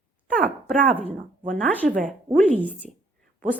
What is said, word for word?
Так, правильно, вона живе у лісі.